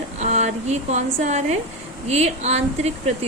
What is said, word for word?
Are, ये कौन सा आर है? ये आंतरिक प्रति